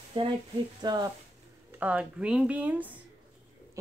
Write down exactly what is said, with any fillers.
Then I picked up uh, green beans